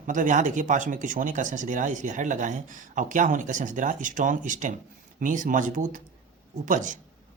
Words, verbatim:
मतलब यहाँ देखिए पास्ट में कुछ होने का सेंस दे रहा है, इसलिए हेड लगाए हैं। और क्या होने का सेंस दे रहा है, स्ट्रॉन्ग स्टेम मीन्स मजबूत उपज।